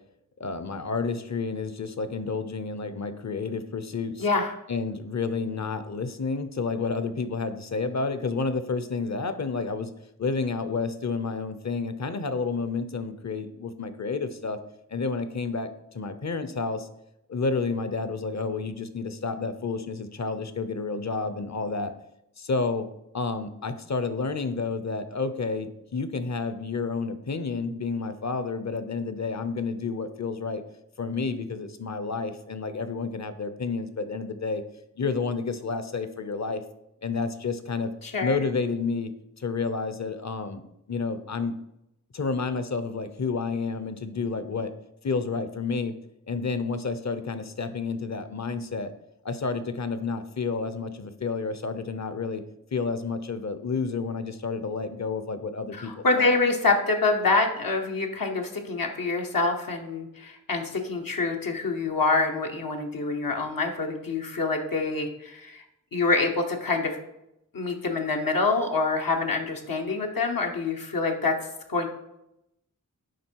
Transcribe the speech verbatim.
uh, my artistry and is just like indulging in like my creative pursuits Yeah. and really not listening to like what other people had to say about it. Because one of the first things that happened, like I was living out west doing my own thing and kind of had a little momentum create with my creative stuff. And then when I came back to my parents' house, literally my dad was like, "Oh, well, you just need to stop that foolishness. It's childish. Go get a real job and all that." So um, I started learning though that okay, you can have your own opinion, being my father, but at the end of the day, I'm gonna do what feels right for me because it's my life, and like everyone can have their opinions, but at the end of the day, you're the one that gets the last say for your life, and that's just kind of Sure. motivated me to realize that um, you know I'm to remind myself of like who I am and to do like what feels right for me. And then once I started kind of stepping into that mindset, I started to kind of not feel as much of a failure. I started to not really feel as much of a loser when I just started to let go of like what other people Were thought. they receptive of that, of you kind of sticking up for yourself and and sticking true to who you are and what you wanna do in your own life? Or do you feel like they you were able to kind of meet them in the middle or have an understanding with them? Or do you feel like that's going